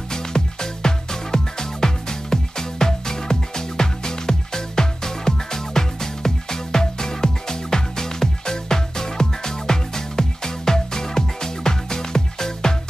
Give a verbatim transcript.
(no speech)